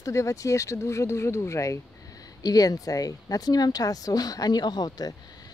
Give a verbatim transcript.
studiować jeszcze dużo, dużo dłużej i więcej, na co nie mam czasu ani ochoty.